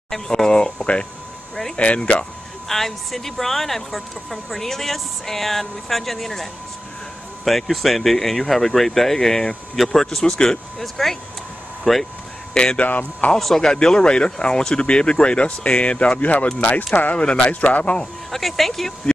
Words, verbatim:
Oh, okay. Ready? And go. I'm Cindy Braun. I'm for, from Cornelius, and we found you on the internet. Thank you, Cindy, and you have a great day. And your purchase was good. It was great. Great. And um, I also got Dealer Rater. I want you to be able to grade us, and um, you have a nice time and a nice drive home. Okay, thank you.